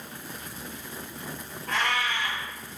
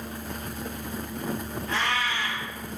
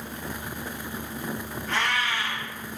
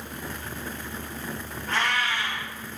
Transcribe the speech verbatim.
(no speech)